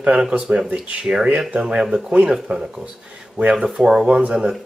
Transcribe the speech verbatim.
Pentacles, we have the Chariot, then we have the Queen of Pentacles. We have the Four of Wands and the